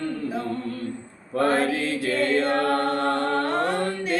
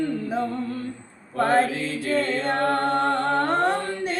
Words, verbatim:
പരിചയ